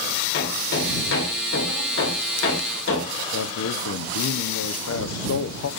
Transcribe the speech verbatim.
That is indeed, you know, it's so hot.